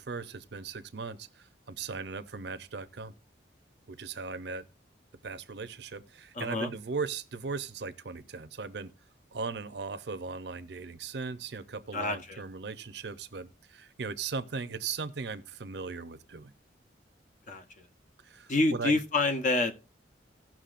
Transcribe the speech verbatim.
first, it's been six months, I'm signing up for Match dot com, which is how I met the past relationship. And I've been Uh-huh. divorced divorced since like twenty ten. So I've been on and off of online dating since, you know, a couple Gotcha. long-term relationships, but you know, it's something it's something I'm familiar with doing. Gotcha. Do you What do I you find that